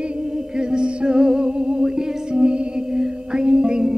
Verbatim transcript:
So is he, I think.